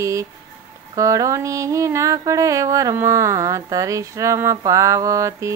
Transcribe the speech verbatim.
कळोनी नकडे वर्म तरी श्रम पावती।